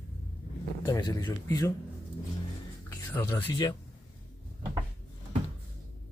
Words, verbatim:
También se le hizo el piso. Aquí está la otra silla.